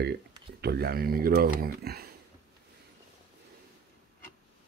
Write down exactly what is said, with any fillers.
Togliamo i microfoni.